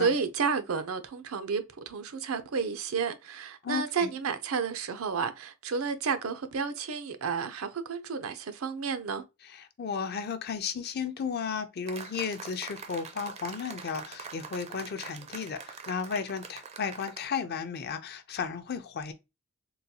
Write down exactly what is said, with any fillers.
所以价格呢，通常比普通蔬菜贵一些。那在？OK。你买菜的时候啊，除了价格和标签以外，还会关注哪些方面呢？我还会看新鲜度啊，比如叶子是否发黄烂掉，也会关注产地的。那外观太外观太完美啊，反而会怀疑。